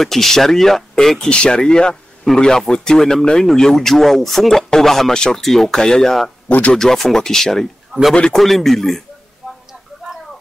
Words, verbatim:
kisharia e kisharia ndu yavotiwe namna inu yeujua ufungwa au baha masharti ya ukaya ya gujojua fungwa kisharia ngabali koli mbili